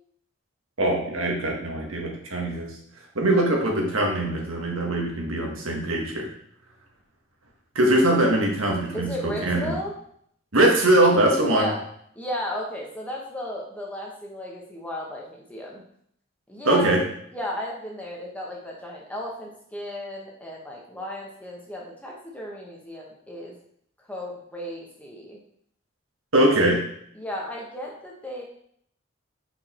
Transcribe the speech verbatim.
Oh, I've got no idea what the county is. Let me look up what the town name is, and that way we can be on the same page here. Because there's not that many towns between Is it Spokane and Ritzville? Ritzville. That's the one. Yeah. Yeah, okay. So that's the the Lasting Legacy Wildlife Museum. Yeah, Okay. yeah, I've been there. They've got like that giant elephant skin and like lion skins. Yeah, the taxidermy museum is crazy. Okay. Yeah, I get that they